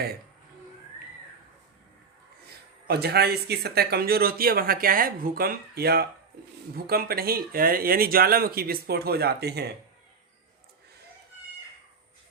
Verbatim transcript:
है, और जहाँ इसकी सतह कमज़ोर होती है वहाँ क्या है, भूकंप या भूकंप नहीं यानी ज्वालामुखी विस्फोट हो जाते हैं।